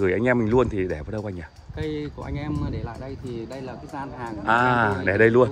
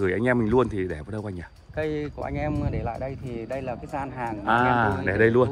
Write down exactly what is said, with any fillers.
gửi anh em mình luôn thì để vào đâu anh nhỉ? Cây của anh em để lại đây thì đây là cái gian hàng. À, để đây luôn.